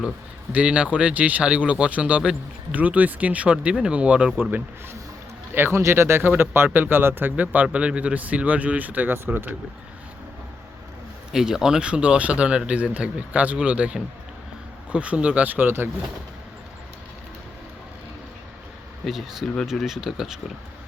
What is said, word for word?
দেরি না করে যেই শাড়িগুলো পছন্দ হবে দ্রুত স্ক্রিনশট দিবেন এবং অর্ডার করবেন। এখন যেটা দেখাবো এটা পার্পেল কালার থাকবে, পার্পেলের ভিতরে সিলভার জরি সুতায় কাজ করা থাকবে। এই যে অনেক সুন্দর অসাধারণ একটা ডিজাইন থাকবে, কাজগুলো দেখেন খুব সুন্দর কাজ করা থাকবে। এই যে সিলভার জরি সুতায় কাজ করা।